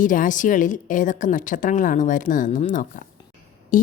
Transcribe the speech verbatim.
ഈ രാശികളിൽ ഏതൊക്കെ നക്ഷത്രങ്ങളാണ് വരുന്നതെന്നും നോക്കാം. ഈ